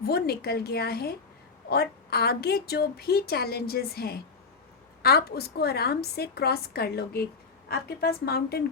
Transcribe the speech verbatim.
वो निकल गया है और आगे जो भी चैलेंजेस हैं आप उसको आराम से क्रॉस कर लोगे। आपके पास माउंटेन